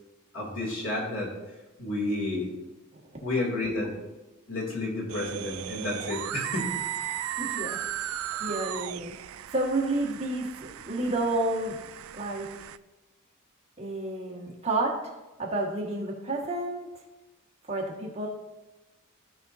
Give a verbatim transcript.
of this chat that we we agree that let's leave the president and that's it. Yeah, yeah, yeah, yeah. So we leave this little like um, thought about living the present for the people